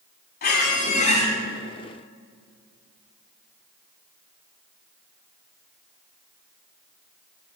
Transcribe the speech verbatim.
(no speech)